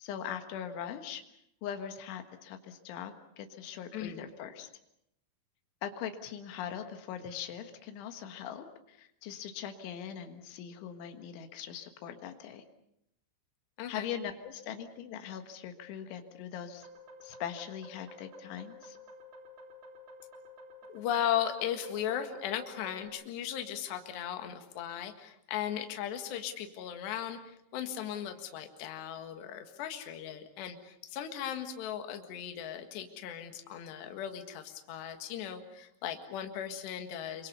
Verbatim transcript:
So after a rush, whoever's had the toughest job gets a short breather Mm, first. A quick team huddle before the shift can also help, just to check in and see who might need extra support that day. Have okay. you noticed anything that helps your crew get through those especially hectic times? Well, if we're in a crunch, we usually just talk it out on the fly and try to switch people around when someone looks wiped out or frustrated. And sometimes we'll agree to take turns on the really tough spots, you know, like one person does